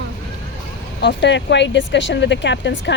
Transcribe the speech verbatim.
After a quiet discussion with the captain's